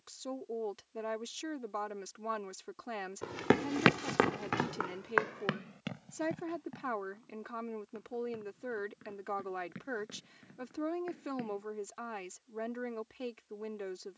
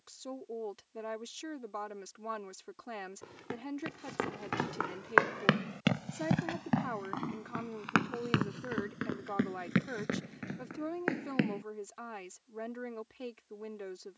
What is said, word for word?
so old that I was sure the bottomest one was for clams that Hendrik Hudson had eaten and paid for. Cypher had the power, in common with Napoleon the Third and the goggle-eyed Perch, of throwing a film over his eyes, rendering opaque the windows of